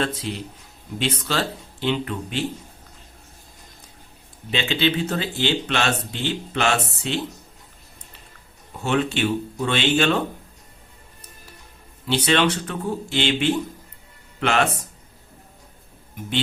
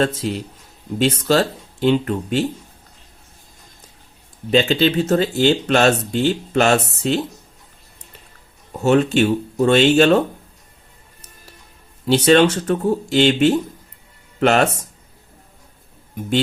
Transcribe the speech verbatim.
যাচ্ছি B square into B, ব্র্যাকেটের ভিতরে এ plus B plus C whole cube রয়েই গেল, নিচের অংশটুকু এ বি প্লাস বি